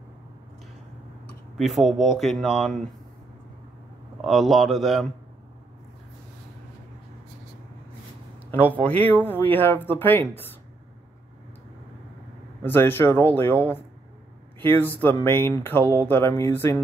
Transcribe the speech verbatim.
before working on a lot of them. And over here we have the paints. As I showed earlier, here's the main color that I'm using.